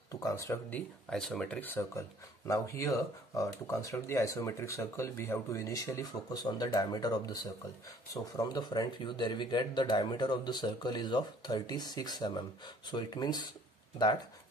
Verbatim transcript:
to construct the isometric circle. Now here uh, to construct the isometric circle, we have to initially focus on the diameter of the circle. So from the front view, there we get the diameter of the circle is of thirty-six millimeters. So it means that